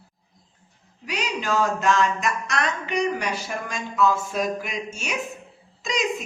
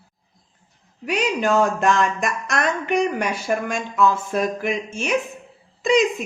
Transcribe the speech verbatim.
We know that the angle measurement of circle is three hundred sixty.